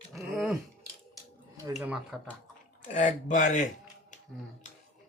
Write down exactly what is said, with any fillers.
এই যে মাথাটা একবারে